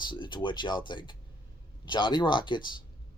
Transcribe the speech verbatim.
to what y'all think. Johnny Rockets